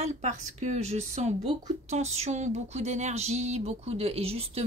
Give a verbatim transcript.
parce que je sens beaucoup de tension, beaucoup d'énergie, beaucoup de... Et justement,